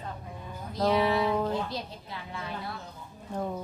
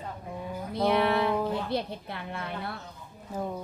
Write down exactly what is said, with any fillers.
เมียเฮ็ดเวียกเหตุการณ์หลายเนาะ